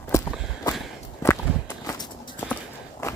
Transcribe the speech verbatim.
(no speech)